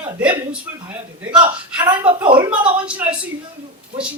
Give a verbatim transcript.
내 모습을 봐야 돼. 내가 하나님 앞에 얼마나 헌신할 수 있는 것인가.